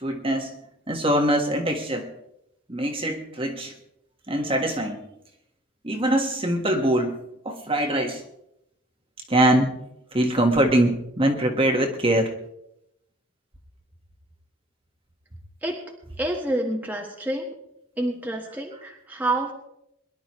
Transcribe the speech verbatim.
sweetness, and sourness and texture makes it rich and satisfying. Even a simple bowl of fried rice can feel comforting when prepared with care. It is interesting, interesting how